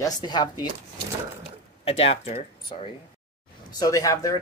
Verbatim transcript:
Yes, they have the adapter, sorry. So they have their